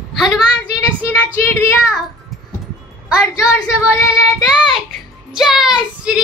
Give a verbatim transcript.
हनुमान जी ने सीना चीर दिया और जोर से बोले, ले देख जय श्री